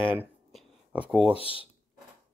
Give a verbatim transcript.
And of course,